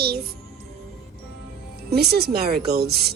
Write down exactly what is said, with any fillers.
Missus Marigold's